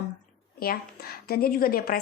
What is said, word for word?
ya. Dan dia juga depresi